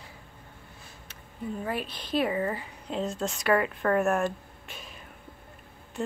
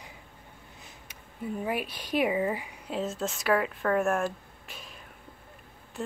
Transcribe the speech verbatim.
And right here is the skirt for the